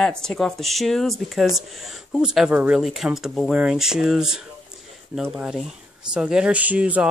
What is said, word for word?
To take off the shoes, because who's ever really comfortable wearing shoes? Nobody. So get her shoes off.